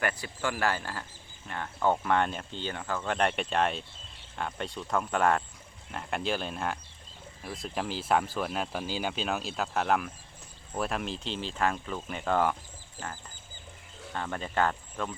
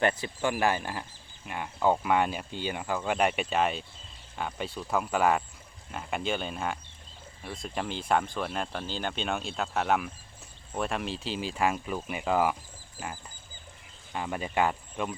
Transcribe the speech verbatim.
แปดสิบต้นได้นะฮะออกมาเนี่ยพี่น้องเขาก็ได้กระจายไปสู่ท้องตลาดนะกันเยอะเลยนะฮะรู้สึกจะมีสามส่วนนะตอนนี้นะพี่น้องอินทผลัมโอ้ยถ้ามีที่มีทางปลูกเนี่ยก็บรรยากาศร่ม